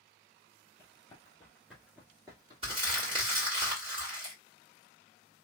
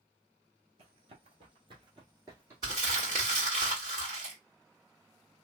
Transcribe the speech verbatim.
(no speech)